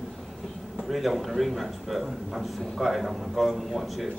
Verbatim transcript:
Really, I want a rematch, but I just feel gutted. I'm going to go and watch it